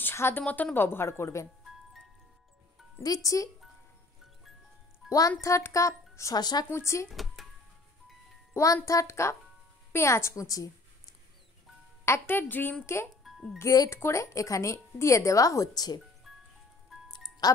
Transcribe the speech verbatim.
স্বাদ মতন ব্যবহার করবেন। দিচ্ছি ওয়ান থার্ড কাপ শসা কুচি, ওয়ান থার্ড কাপ পেঁয়াজ কুচি, একটা ডিমকে গ্রেট করে এখানে দিয়ে দেওয়া হচ্ছে।